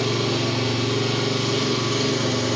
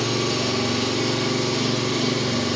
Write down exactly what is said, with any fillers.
(no speech)